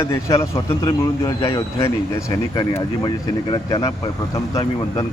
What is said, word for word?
देशाला स्वातंत्र्य मिळवून दिलं ज्या योद्ध्यांनी ज्या सैनिकांनी आजी माजी सैनिकांना त्यांना प्रथमतः मी वंदन